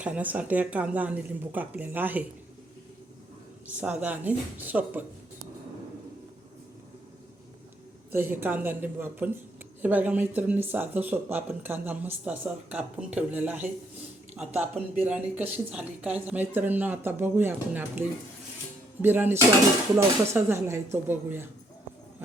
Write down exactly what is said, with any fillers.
खाण्यासाठी कांदा आणि लिंबू कापलेला आहे. साधा आणि सोपं. तर हे कांदा आणि लिंबू आपण हे बघा मैत्रिणी, साधं सोपं आपण कांदा मस्त असा कापून ठेवलेला आहे. आता आपण बिर्याणी कशी झाली काय मैत्रिणींनो आता बघूया आपण. आपली बिर्याणी स्वादिष्ट पुलाव कसा झाला आहे तो बघूया.